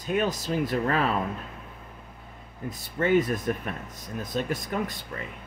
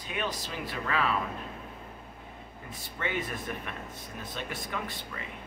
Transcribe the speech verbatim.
tail swings around and sprays his defense, and it's like a skunk spray.